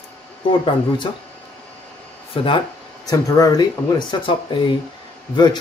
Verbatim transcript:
broadband router. For that, temporarily, I'm going to set up a virtual